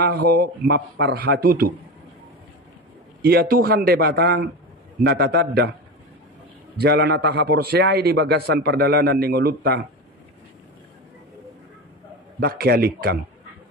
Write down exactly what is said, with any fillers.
aho maparhatutu. Ia Tuhan de batang natatadda. Jalan ataha porsiai di bagasan perdalanan ningolutta. Dakyalikang.